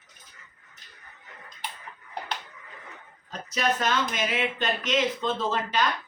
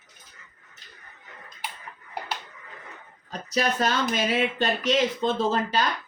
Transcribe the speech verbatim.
अच्छा सा मैरिनेट करके इसको दो घंटा